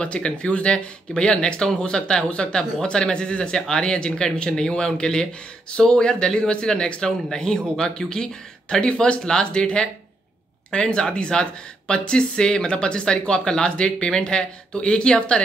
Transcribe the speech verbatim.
बच्चे कंफ्यूज्ड हैं कि भैया नेक्स्ट राउंड हो सकता है हो सकता है बहुत सारे मैसेजेस ऐसे आ रहे हैं जिनका एडमिशन नहीं हुआ है उनके लिए। सो so, यार दिल्ली यूनिवर्सिटी का नेक्स्ट राउंड नहीं होगा क्योंकि थर्टी फर्स्ट लास्ट डेट है एंड साथ ही साथ पच्चीस से मतलब पच्चीस तारीख को आपका लास्ट डेट पेमेंट है, तो एक ही हफ्ता